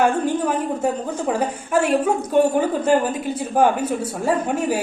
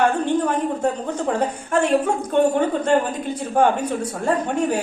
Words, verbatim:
அதுவும் நீங்க வாங்கி கொடுத்த முகூர்த்த புடவை அதை எவ்வளவு கொழுக்குறத வந்து கிழிச்சிருப்பா அப்படின்னு சொல்லிட்டு சொல்ல உடனே